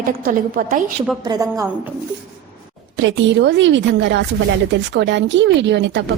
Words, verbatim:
బయటకు తొలగిపోతాయి, శుభప్రదంగా ఉంటుంది. ప్రతిరోజు ఈ విధంగా రాశి ఫలాలు తెలుసుకోవడానికి వీడియోని తప్పకుండా